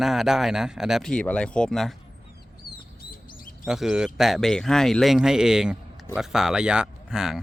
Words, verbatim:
หน้าได้นะ Adaptive อะไรครบนะก็คือแตะเบรกให้เร่งให้เองรักษาระยะห่าง